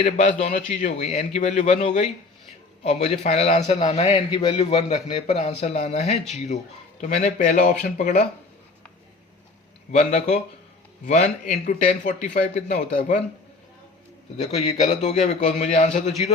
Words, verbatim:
मेरे पास दोनों चीज़ें हो गई, एन की वैल्यू वन हो गई और मुझे फाइनल आंसर लाना है, एन की वैल्यू वन रखने पर आंसर लाना है जीरो। तो मैंने पहला ऑप्शन पकड़ा, वन रखो, one into ten forty five कितना होता है वन। तो देखो ये गलत हो गया बिकॉज मुझे आंसर तो जीरो